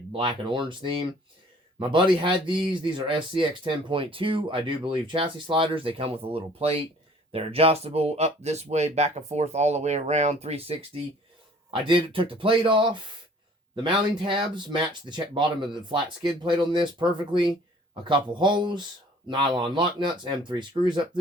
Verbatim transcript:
black and orange theme. My buddy had these. These are S C X ten point two. I do believe chassis sliders. They come with a little plate. They're adjustable up this way, back and forth, all the way around, three sixty. I did took the plate off. The mounting tabs match the check bottom of the flat skid plate on this perfectly. A couple holes, nylon lock nuts, M three screws up